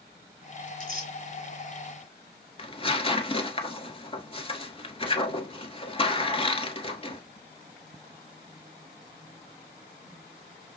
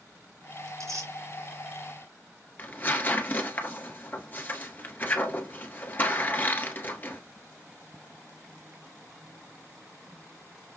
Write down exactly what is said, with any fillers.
(no speech)